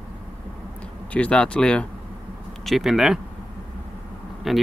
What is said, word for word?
Just that little chip in there.